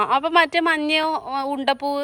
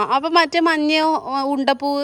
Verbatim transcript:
അപ്പൊ മറ്റേ മഞ്ഞ ഉണ്ടപ്പൂ